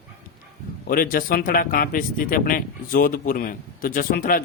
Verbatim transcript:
और ये जसवंतड़ा कहाँ पे स्थित है? अपने जोधपुर में। तो जसवंतड़ा